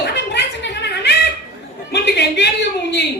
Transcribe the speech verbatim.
Nó đang ra sang đây sama anak. Mendingan dia dia mau nyi.